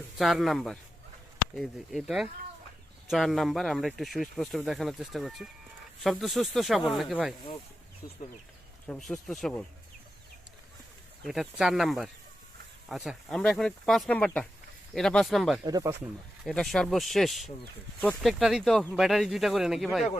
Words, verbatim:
চার নাম্বার, এই যে এটা চার নাম্বার। আমরা একটু সুস্পষ্ট দেখানোর চেষ্টা করছি। সব তো সুস্থ সবল নাকি ভাই? সব সুস্থ সবল। এটা চার নাম্বার। আচ্ছা আমরা এখন পাঁচ নাম্বারটা, এটা পাঁচ নাম্বার, এটা পাঁচ নাম্বার, এটা সর্বশেষ। প্রত্যেকটারই তো ব্যাটারি দুইটা করে নাকি ভাই?